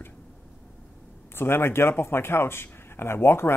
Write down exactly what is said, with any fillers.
So then I get up off my couch and I walk around